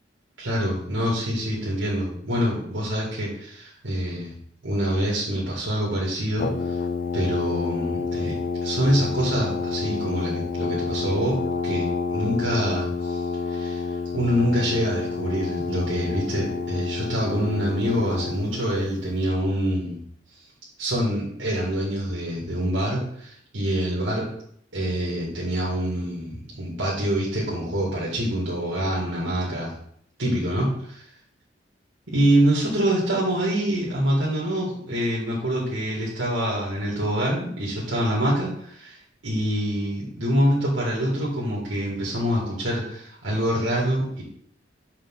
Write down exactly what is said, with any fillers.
Claro, no, sí, sí, te entiendo. Bueno, vos sabés que eh, una vez me pasó algo parecido, pero mm, eh, son esas cosas así como la que- lo que te pasó a vos, que nunca, uno nunca llega a descubrir lo que es, ¿viste? Eh, yo estaba con un amigo hace mucho, él tenía un, son, eran dueños de, de un bar y el bar eh, tenía un, un patio, ¿viste? Con juegos para chicos, un tobogán, una hamaca, típico, ¿no? Y nosotros estábamos ahí amacándonos. Eh, me acuerdo que él estaba en el tobogán y yo estaba en la hamaca. Y de un momento para el otro, como que empezamos a escuchar algo raro.